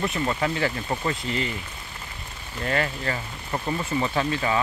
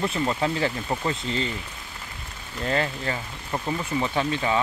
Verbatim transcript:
무시 못합니다. 지금 벚꽃이. 예, 예, 벚꽃 무시 못합니다.